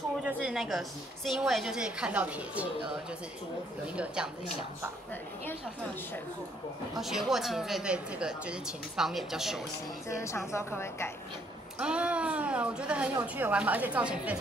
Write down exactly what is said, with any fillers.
初就是那个是因为就是看到铁琴而就是有一个这样子的想法。对，因为小时候有学过。哦，学过琴，所以对这个就是琴方面比较熟悉一点。就是想说可不可以改变？啊，我觉得很有趣的玩法，而且造型非常。